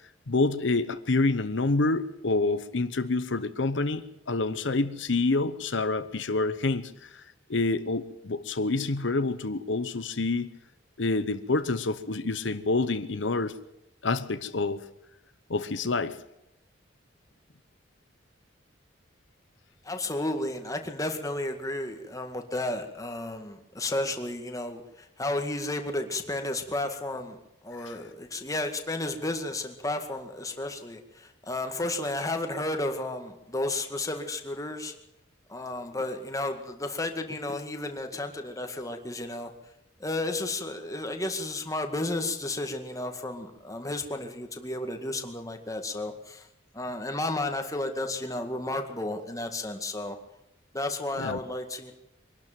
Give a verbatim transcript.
Both uh, appear in a number of interviews for the company alongside C E O Sarah Pishover Haynes. Uh, al- but- so it's incredible to also see uh, the importance of Usain Bolt in, in other aspects of, of his life. Absolutely, and I can definitely agree um, with that. Um, especially, you know, how he's able to expand his platform, or ex- yeah, expand his business and platform, especially. Uh, unfortunately, I haven't heard of um, those specific scooters, um, but you know, the, the fact that you know he even attempted it, I feel like is you know, uh, it's just uh, I guess it's a smart business decision, you know, from um, his point of view to be able to do something like that. So uh, in my mind, I feel like that's you know remarkable in that sense. So that's why I Yeah. would like to.